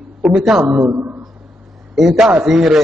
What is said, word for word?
omi tá mú in tá fi ń rẹ